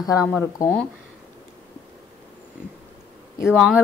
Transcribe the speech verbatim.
நகராமல் இருக்கும். இது வாங்க